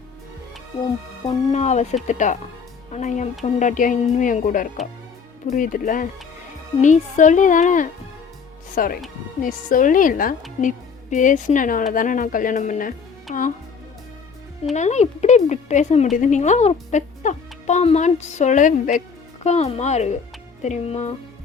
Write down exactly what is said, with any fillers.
உன் பொண்ணா அவ செத்துட்டா, ஆனால் என் பொண்டாட்டியா இன்னும் என் கூட இருக்கா. புரியுதுல்ல? நீ சொல்லி தானே சாரி நீ சொல்லி இல்லை நீ பேசினனால தானே நான் கல்யாணம் பண்ணேன். ஆ இல்லைன்னா இப்படி இப்படி பேச முடியுது. நீங்களாம் ஒரு பெத்த அப்பா அம்மான்னு சொல்லவே வெக்கமாக இருக்குது தெரியுமா?